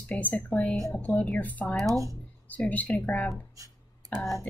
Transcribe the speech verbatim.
basically upload your file. So you're just going to grab uh, this